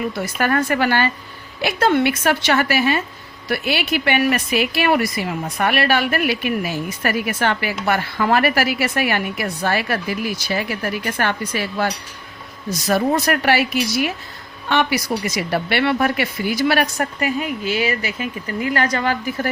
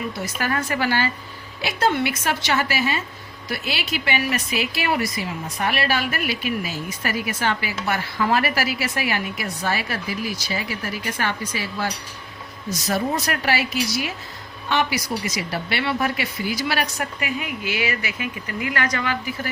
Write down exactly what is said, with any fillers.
तो इस तरह से बनाएं। एकदम मिक्सअप चाहते हैं तो एक ही पैन में सेकें और इसी में मसाले डाल दें, लेकिन नहीं, इस तरीके से आप एक बार हमारे तरीके से यानी कि जायका दिल्ली छः के तरीके से आप इसे एक बार ज़रूर से ट्राई कीजिए। आप इसको किसी डब्बे में भर के फ्रिज में रख सकते हैं। ये देखें कितनी लाजवाब दिख रही है।